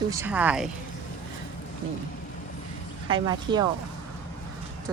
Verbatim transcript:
ดูชายนี่ใครมาเที่ยว